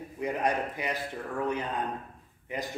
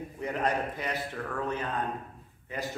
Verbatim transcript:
We had, I had a pastor early on, Pastor